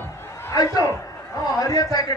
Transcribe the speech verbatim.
iso हां हरियर jacket